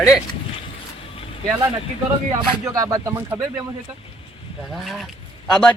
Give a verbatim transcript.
અરે પેલા નક્કી કરો કે આ બાજુ જો કે આ બાજુ તમને ખબર બે માં છે આ બાજુ